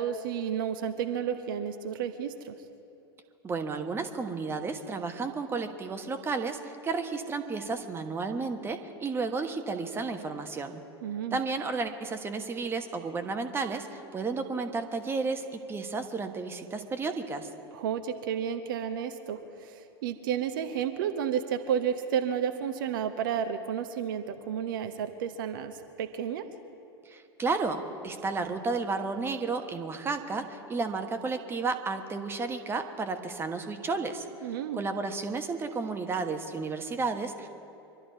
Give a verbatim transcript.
y no usan tecnología en estos registros? Bueno, algunas comunidades trabajan con colectivos locales que registran piezas manualmente y luego digitalizan la información. Ujú. También organizaciones civiles o gubernamentales pueden documentar talleres y piezas durante visitas periódicas. Oye, qué bien que hagan esto. ¿Y tienes ejemplos donde este apoyo externo haya funcionado para dar reconocimiento a comunidades artesanas pequeñas? Claro, está la Ruta del Barro Negro en Oaxaca y la marca colectiva Arte Huixarica para artesanos huicholes. Mm. Colaboraciones entre comunidades y universidades